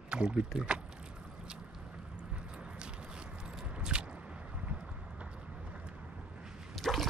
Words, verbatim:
Bubito eh.